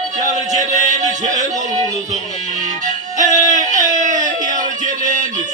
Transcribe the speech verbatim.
Yar ceren kör oldum.